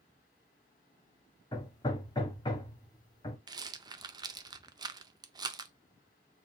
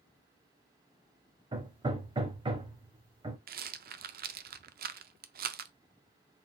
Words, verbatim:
(no speech)